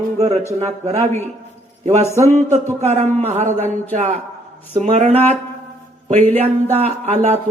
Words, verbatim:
अंग रचना करावी। तेव्हा संत तुकाराम महाराजांच्या स्मरणात पहिल्यांदा आला तो